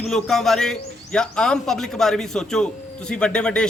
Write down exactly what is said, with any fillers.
ਲੋਕਾਂ ਬਾਰੇ ਜਾਂ ਆਮ ਪਬਲਿਕ ਬਾਰੇ ਵੀ ਸੋਚੋ। ਤੁਸੀਂ ਵੱਡੇ ਵੱਡੇ